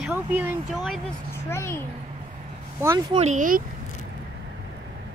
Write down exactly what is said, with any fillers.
I hope you enjoy this train. one forty-eight